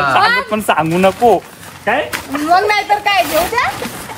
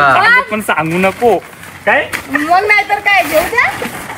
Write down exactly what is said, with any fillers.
पण सांगू नको काय. मग नाही तर काय घेऊ द्या.